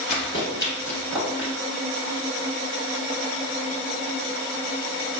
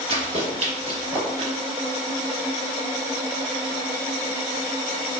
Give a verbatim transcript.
(no speech)